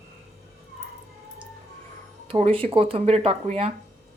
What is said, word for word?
थोडीशी कोथिंबीर टाकूया.